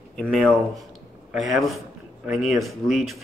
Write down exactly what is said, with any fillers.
And Mel, I have a, I need a lead